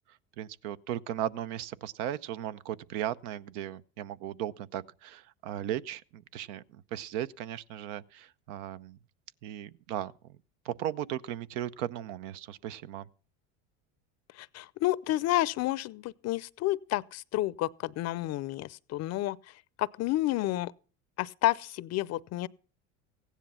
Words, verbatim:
В принципе, вот только на одно место поставить, возможно, какое-то приятное, где я могу удобно так а, лечь, м, точнее, м, посидеть, конечно же. Ам, И да, попробую только лимитировать к одному месту. Спасибо. Ну, ты знаешь, может быть, не стоит так строго к одному месту, но как минимум оставь себе вот